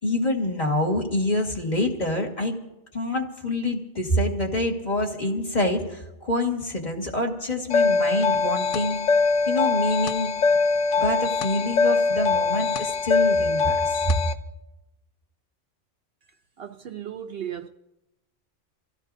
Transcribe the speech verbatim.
Even now, years later, I can't fully decide whether it was inside coincidence or just my mind wanting, you know, meaning, but the feeling of the moment still lingers. Absolutely.